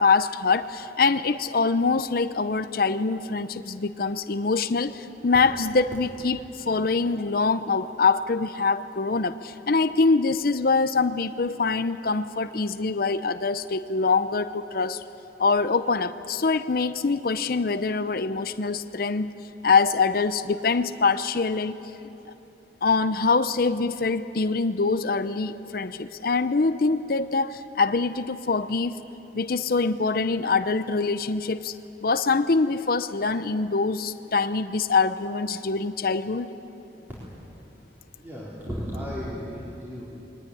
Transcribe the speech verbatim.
past hurt, and it's almost like our childhood friendships becomes emotional maps that we keep following long out after we have grown up. And I think this is why some people find comfort easily while others take longer to trust or open up. So it makes me question whether our emotional strength as adults depends partially on how safe we felt during those early friendships. And do you think that the ability to forgive, which is so important in adult relationships, was something we first learned in those tiny disarguments during childhood? Yeah, I agree with you.